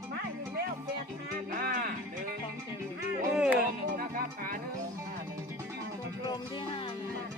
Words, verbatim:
ไม่หนึ่งเร็วแปดห้าหนึ่งโอ้นะครับขาหนึ่งกลมที่ห้า